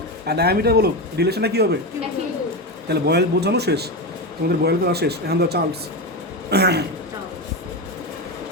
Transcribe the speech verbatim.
আর diameter বলো রিলেশনটা কী হবে? তাহলে বয়েল বোঝানো শেষ, তোমাদের বয়েল করা শেষ। এখন দাও চার্লস।